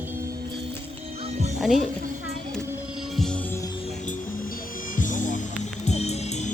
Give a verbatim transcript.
อันนี้